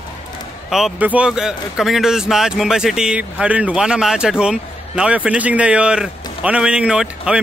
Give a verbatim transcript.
Uh, before uh, coming into this match, Mumbai City hadn't won a match at home. Now you're finishing the year on a winning note. How